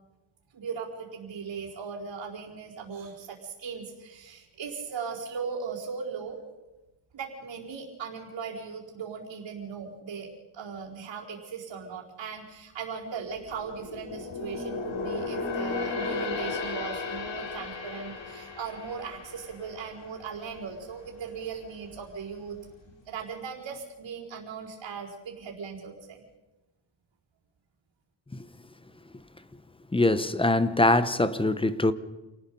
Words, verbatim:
bureaucratic delays or the awareness about such schemes is uh, slow uh, so low that many unemployed youth don't even know they uh, they have exist or not. And I wonder like how different the situation could be if the implementation was more transparent or more accessible and more aligned also with the real needs of the youth rather than just being announced as big headlines, I would say. Yes, and that's absolutely true.